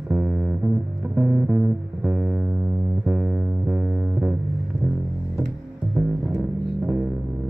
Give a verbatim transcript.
(no speech)